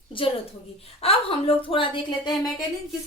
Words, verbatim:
जरूरत होगी। अब हम लोग थोड़ा देख लेते हैं मैकेनिज्म किस